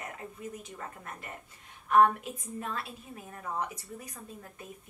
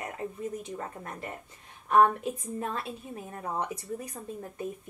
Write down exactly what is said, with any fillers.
I really do recommend it. Um, it's not inhumane at all. It's really something that they